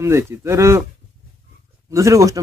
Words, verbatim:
समजायची. तर दुसरी गोष्ट